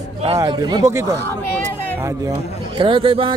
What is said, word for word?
Adiós, muy poquito. Adiós. Creo que iban a